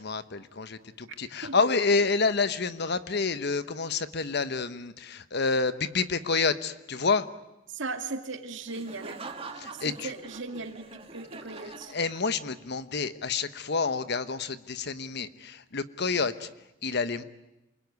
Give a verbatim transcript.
Je me rappelle quand j'étais tout petit. Ah oui, et, et là, là, je viens de me rappeler le comment ça s'appelle là le euh, Bip Bip et Coyote, tu vois? Ça, c'était génial. Et tu- C'était génial, Bip Bip et Coyote. et moi, je me demandais à chaque fois en regardant ce dessin animé, le coyote, il allait